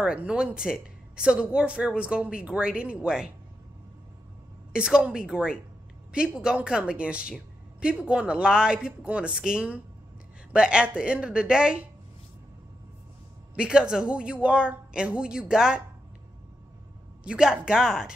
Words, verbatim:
are anointed. So the warfare was going to be great anyway. It's going to be great. People going to come against you. People going to lie. People going to scheme. But at the end of the day, because of who you are and who you got, you got God.